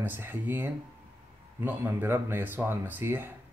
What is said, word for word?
مسيحيين نؤمن بربنا يسوع المسيح